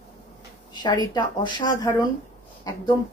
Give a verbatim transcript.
শাড়িটা অসাধারণ, একদম